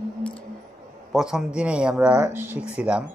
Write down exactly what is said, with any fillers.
প্রথম দিনেই আমরা শিখছিলাম